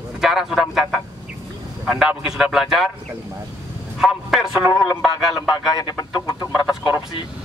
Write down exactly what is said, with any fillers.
Sejarah sudah mencatat. Anda mungkin sudah belajar, hampir seluruh lembaga-lembaga yang dibentuk untuk memberantas korupsi